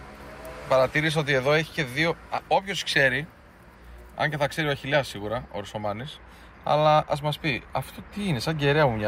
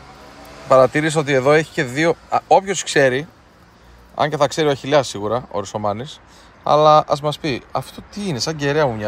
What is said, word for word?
Παρατήρησα ότι εδώ έχει και δύο. Όποιος ξέρει, αν και θα ξέρει ο Αχιλλέας σίγουρα, ο Ρησομάνης, αλλά ας μας πει, αυτό τι είναι, σαν κεραία μου μοιάζει.